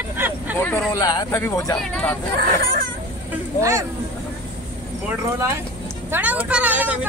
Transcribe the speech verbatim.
Motorola है तभी बहुत ज्यादा मोटोरोला है थोड़ा ऊपर